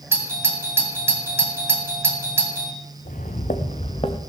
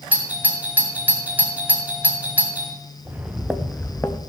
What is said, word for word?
(no speech)